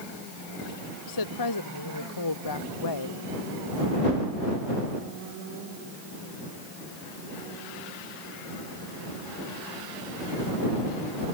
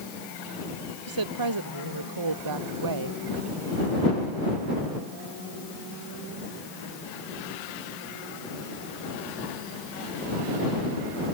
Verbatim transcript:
said presently in a cold, rapid way.